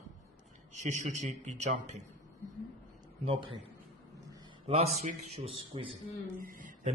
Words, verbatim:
she should be jumping. Mm-hmm. No pain. Last week she was squeezing. Mm.